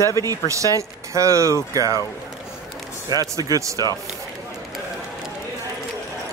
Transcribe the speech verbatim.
seventy percent cocoa. That's the good stuff.